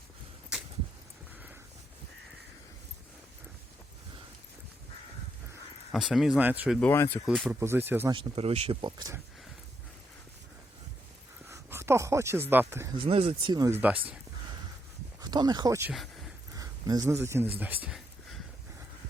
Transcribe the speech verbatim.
А самі знаєте, що відбувається, коли пропозиція значно перевищує попит. Хто хоче здати, знизить ціну і здасть. Хто не хоче, не знизить і не здасть.